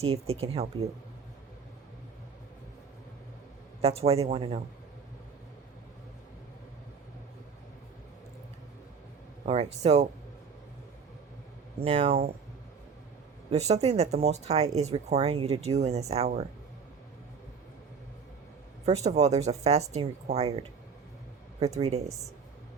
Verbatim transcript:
see if they can help you. That's why they want to know. All right, so now there's something that the Most High is requiring you to do in this hour. First of all, there's a fasting required for three days.